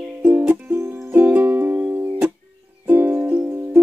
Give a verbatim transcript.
(no speech)